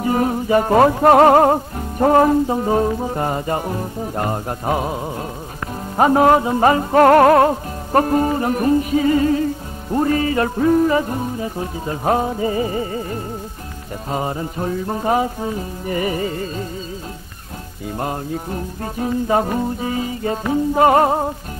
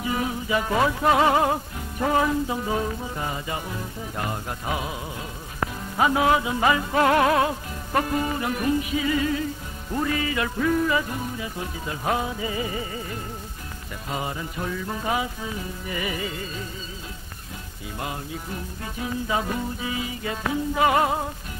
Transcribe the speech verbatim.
주자고서 소원동 넘어가자 오서 야가서 하늘은 맑고 거꾸는 둥실 우리를 불러주네 손짓을 하네 새파란 젊은 가슴에 희망이 부비친다 무지개 핀다